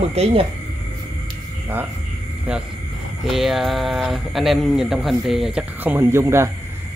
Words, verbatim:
mươi ký nha. Đó. Rồi. Thì à, anh em nhìn trong hình thì chắc không hình dung ra.